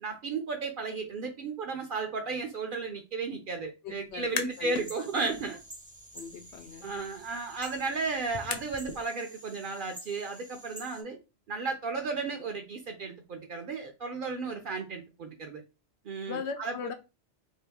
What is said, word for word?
நான் பின் போட்டே பழகிட்டு இருந்து, பின் போடாம சால் போட்டா என் ஷோல்டர்ல நிக்கவே நிக்காது. அ கீழ நிக்காது. விழுந்துட்டே இருக்கும். கண்டிப்பா. கண்டிப்பாங்க. ஆ அ அதனால அது வந்து பழகுறதுக்கு கொஞ்ச நாள் ஆச்சு. அதுக்கப்புறம் தான் வந்து நல்லா தொள தொளன்னு ஒரு டீ ஷர்ட் எடுத்து போட்டுக்கிறது. தொள தொளன்னு ஒரு ஃபேண்ட் எடுத்து போட்டுக்கிறது. ம். அதாவது அத நம்மளோட போட்